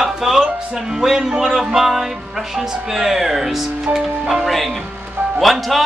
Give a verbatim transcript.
folks, and win one of my precious bears. One ring. One time.